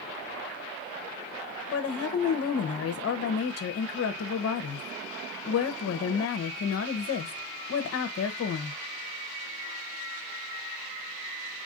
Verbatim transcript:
For the heavenly luminaries are by nature incorruptible bodies, wherefore their matter cannot exist without their form.